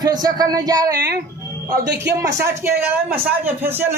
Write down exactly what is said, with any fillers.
facial करने जा रहे हैं और देखिए मसाज किया जा रहा है, मसाज फेशियल